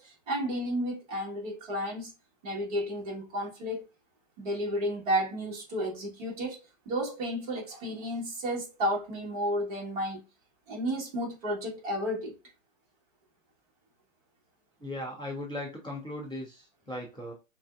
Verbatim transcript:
and dealing with angry clients, navigating them conflict, delivering bad news to executives. Those painful experiences taught me more than my any smooth project ever did. Yeah, I would like to conclude this like uh,